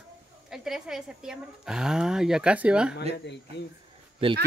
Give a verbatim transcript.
El trece de septiembre. Ah, ya casi va. De, del quince. Del quince.